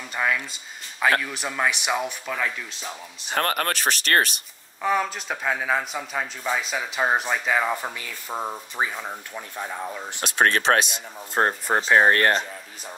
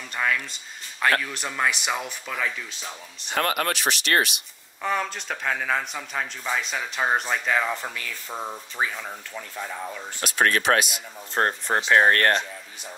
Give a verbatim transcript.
sometimes. I use them myself, but I do sell them. So. How, how much for steers? Um, just depending on, sometimes you buy a set of tires like that off of me for three hundred twenty-five dollars. That's a pretty good price yeah, for, really for nice a pair, yeah. yeah.